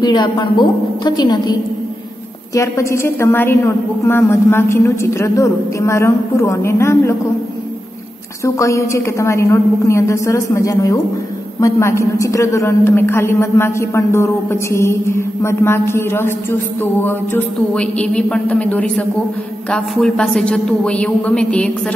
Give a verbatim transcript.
પીડા પણ બહુ થતી નથી। ત્યાર પછી છે તમારી નોટબુકમાં મધમાખીનું ચિત્ર દોરો, તેમાં રંગ પૂરો અને નામ લખો। શું કહ્યું છે કે તમારી નોટબુકની અંદર સરસ મજાનું એવું મધમાખીનું ચિત્ર દોરો અને તમે ખાલી મધમાખી પણ દોરો, પછી મધમાખી રસ ચૂસતું ચૂસતું હોય એવી પણ તમે દોરી શકો, કા ફૂલ પાસે જતું હોય એવું ગમે તે એક